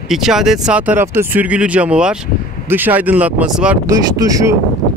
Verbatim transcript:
iki adet sağ tarafta sürgülü camı var. Dış aydınlatması var. Dış duşu